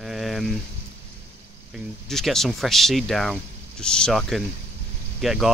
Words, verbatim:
um, and just get some fresh seed down, just so I can get going.